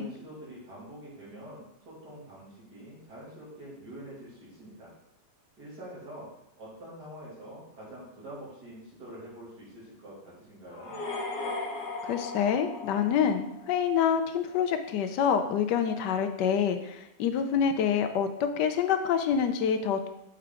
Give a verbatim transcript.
시도들이 반복이 되면 소통 방식이 자연스럽게 유연해질 수 있습니다. 일상에서 어떤 상황에서 가장 부담 없이 시도를 해볼 수 있으실 것 같으신가요? 글쎄, 나는 회의나 팀 프로젝트에서 의견이 다를 때 이 부분에 대해 어떻게 생각하시는지 더